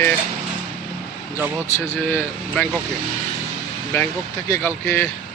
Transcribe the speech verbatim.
যাব হচ্ছে যে ব্যাংককে। ব্যাংকক থেকে কালকে